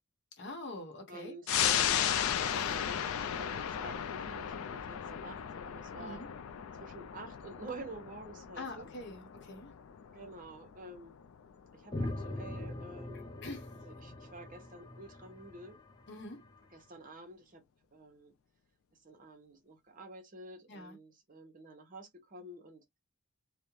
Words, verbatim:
Oh, okay. Um, so ich war wirklich tief ins ins Nachtleben. Es war Mhm. zwischen acht und neun Uhr morgens Ah, heute. okay, okay. Genau, ähm, ich habe aktuell, ähm also, ich ich war gestern ultramüde, Mhm. gestern Abend. Ich habe, ähm, gestern Abend noch gearbeitet Ja. und, ähm, bin dann nach Hause gekommen und